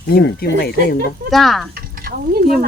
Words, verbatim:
พิมพ์พิมพ์ไว้ได้บ่จ้าเอาพิมพ์